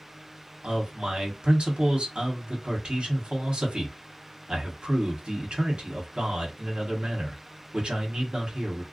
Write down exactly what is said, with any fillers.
of my principles of the Cartesian philosophy. I have proved the eternity of God in another manner, which I need not here